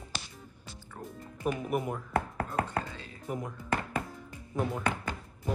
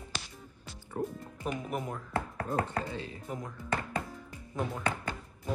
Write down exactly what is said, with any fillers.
Oh, one, one more. Okay. One more. One more.